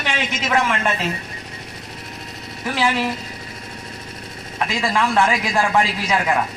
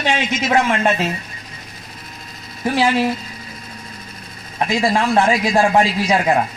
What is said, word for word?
आम्ही किती ब्रह्मांडात आहे तुम्ही आम्ही आता इथं नामधारक आहे, जरा बारीक विचार करा.